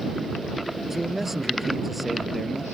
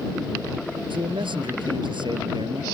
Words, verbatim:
So a messenger came to say that there must